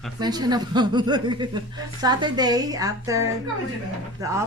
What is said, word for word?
Mention na Saturday after the